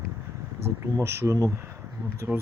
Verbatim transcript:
за ту машину. От,